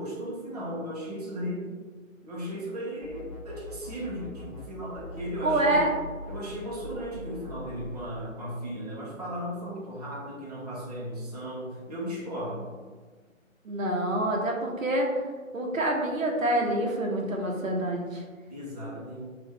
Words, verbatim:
Gostou do final, eu achei isso daí eu achei isso daí admissível, gente. O final daquele eu achei Ué, eu achei emocionante aquele final dele com a com a filha, né, mas falaram que foi muito rápido, que não passou a emoção. Eu discordo. não, até porque o caminho até ali foi muito emocionante. Exatamente.